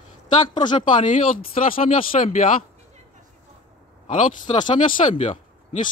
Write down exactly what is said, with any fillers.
Tak, proszę pani, odstraszam Jastrzębia. Ale odstraszam Jastrzębia.